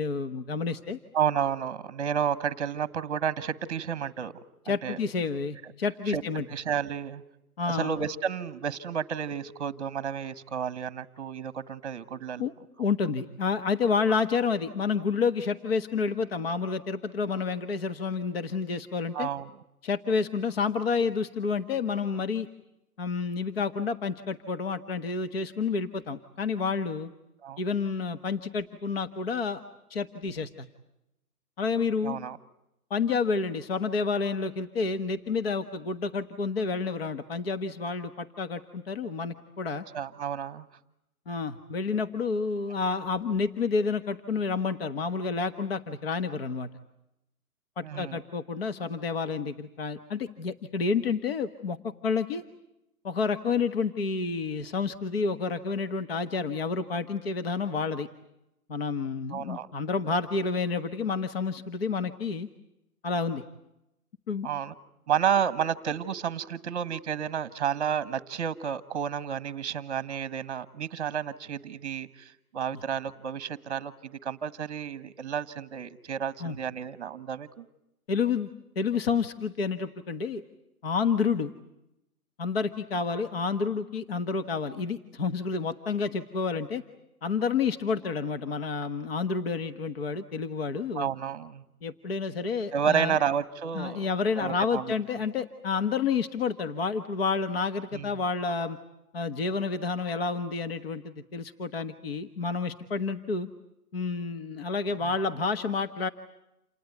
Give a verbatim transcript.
గమనిస్తే. అవునవును. నేను అక్కడికెళ్ళినప్పుడు గూడా అంటే షర్ట్ తీసేయమంటారు. అంటే షర్ట్ తీసేవి షర్ట్ షర్ట్ తీసేయమంటారు. తీసేయాలి. ఆ! అసలు వెస్టర్న్ వెస్టర్న్ బట్టలే తీసుకోవద్దు. మనమే ఏసుకోవాలి అన్నట్టు ఇదొకటుంటది ఉ గుడ్లల్లో. ఉంటుంది. ఆహ్, అయితే వాళ్ళ ఆచారం అది. మనం గుడిలోకి షర్ట్ వేసుకొని వెళ్ళిపోతాం. మామూలుగా తిరుపతిలో మనం వెంకటేశ్వర స్వామిని దర్శనం చేసుకోవాలంటే అవును. షర్ట్ వేసుకుంటాం. సాంప్రదాయ దుస్తులు అంటే మనం మరీ హ్మ్, ఇవి కాకుండా పంచె కట్టుకోవడం అట్లాంటిదేదో చేసుకొని వెళ్ళిపోతాం. కానీ వాళ్ళు అవును. ఈవెన్ పంచె కట్టుకున్నా కూడా షర్ట్ తీసేస్తారు. అలాగే మీరు అవునవును. పంజాబ్ వెళ్ళండి. స్వర్ణ దేవాలయంలోకెళ్తే నెత్తి మీద ఒక గుడ్డ కట్టుకుందే వెళ్ళనివ్వరనమాట. పంజాబీస్ వాళ్ళు పట్కా కట్టుకుంటారు. మనకి కూడా అచ్చా! అవునా? ఆ! వెళ్ళినప్పుడు ఆహ్, ఆ నెత్తి మీద ఏదైనా కట్టుకొని రమ్మంటారు. మామూలుగా లేకుండా అక్కడికి రానివ్వరనమాట. పట్కా హుహు. కట్టుకోకుండా స్వర్ణ దేవాలయం దగ్గరికి రా అంటే ఎ ఇక్కడేంటంటే ఒక్కొక్కళ్ళకి ఒక రకమైనటువంటి సంస్కృతి, ఒక రకమైనటువంటి ఆచారం. ఎవరు పాటించే విధానం వాళ్ళది. మనం అవునవును. అందరం భారతీయులమైనప్పటికీ మన సంస్కృతి మనకి అలా ఉంది. ఇప్పుడు అవును. మన మన తెలుగు సంస్కృతిలో మీకేదైనా చాలా నచ్చే ఒక కోణం గాని, విషయం గాని ఏదైనా మీకు చాలా నచ్చేది ఇది భావితరాలకు, భవిష్యత్ తరాలకు ఇది కంపల్సరీ ఇది ఎళ్ళాల్సిందే, ఆ! చేరాల్సిందే అనేదేనా ఉందా మీకు? తెలుగు తెలుగు సంస్కృతి అనేటప్పటికండి ఆంధ్రుడు అందరికీ కావాలి. ఆంధ్రుడికి అందరూ కావాలి. ఇది సంస్కృతి మొత్తంగా చెప్పుకోవాలంటే అందరిని ఇష్టపడతాడనమాట. మన ఆంధ్రుడు అనేటువంటి వాడు, తెలుగువాడు అవునవును. ఎప్పుడైనా సరే ఎవరైనా ఆహ్, రావచ్చు. ఆహ్, ఎవరైనా ఎవరికైనా రావచ్చంటే అంటే అంటే అందరిని ఇష్టపడతాడు. వా ఇప్పుడు వాళ్ళ నాగరికత, హ్మ్. వాళ్ళ ఆహ్, జీవన విధానం ఎలా ఉంది అనేటువంటిది తెలుసుకోవటానికి మనం ఇష్టపడినట్టు హ్మ్. అలాగే వాళ్ళ భాష మాట్లా